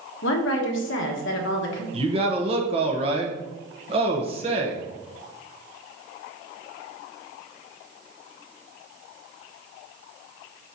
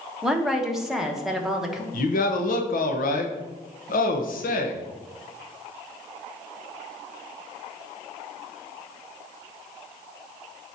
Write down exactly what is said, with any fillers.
One writer says that of all the... You got a look, all right. Oh, say.